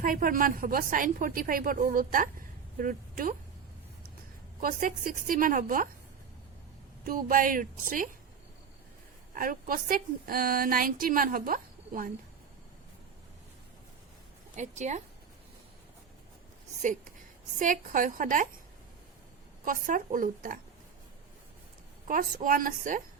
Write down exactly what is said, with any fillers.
five ৰ মান হ'ব sin ফৰ্টি ফাইভ ৰ উল্টা root two cosec sixty মান হ'ব two by root three আৰু cosec ninety মান হ'ব one এতিয়া sec sec হয় সদায় cos ৰ উল্টা cos one আছে